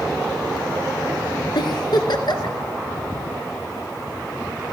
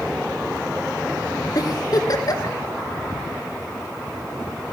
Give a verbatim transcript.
(no speech)